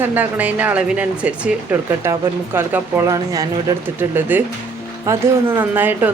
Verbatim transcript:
ഉണ്ടാക്കുന്നതിൻ്റെ അളവിനനുസരിച്ച് ഇട്ട് കൊടുക്കട്ടെ. അപ്പോൾ ഒരു മുക്കാൽ കപ്പോളാണ് ഞാനിവിടെ എടുത്തിട്ടുള്ളത്. അത് ഒന്ന് നന്നായിട്ട്